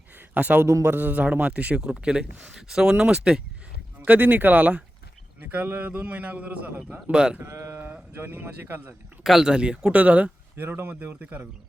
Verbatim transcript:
असं औदुंबराचं झाड मातीशी एकरूप केलंय. श्रवण नमस्ते. कधी निकाल आला? निकाल दोन महिन्या अगोदरच झाला होता. बरं. जॉईनिंग माझी काल झाली. काल झाली आहे. कुठं झालं? येरवडा मध्यवर्ती कारागृह.